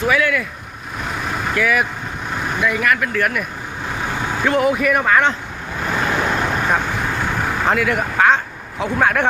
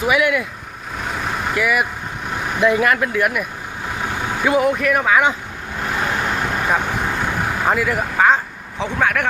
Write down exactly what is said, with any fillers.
สวยเลยเนี่ยแกได้งานเป็นเดือนเนี่ยคือว่าโอเคเนาะป๋าเนาะครับเอานี่เด้อป๋าขอบคุณมากด้วยครับ